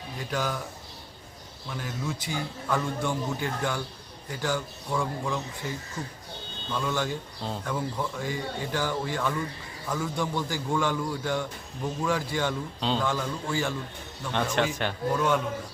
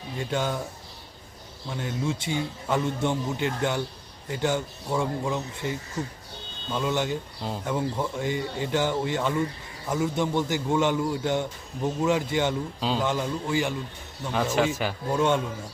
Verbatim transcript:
যেটা মানে লুচি, আলুর দম, বুটের ডাল, এটা গরম গরম সেই খুব ভালো লাগে। এবং এটা ওই আলু আলুর দম বলতে গোল আলু, এটা বগুড়ার যে আলু লাল আলু, ওই আলুর দম, বড় আলু না।